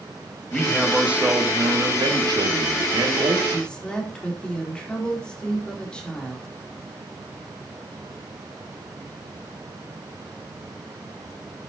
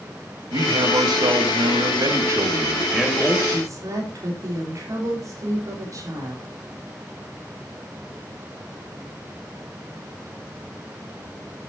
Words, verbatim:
We have ourselves known of many children, and old. He slept with the untroubled sleep of a child.